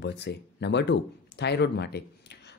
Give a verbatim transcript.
વધશે. Number two, thyroid માટે